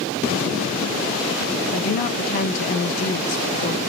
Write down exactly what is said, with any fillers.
I do not pretend to any deeds before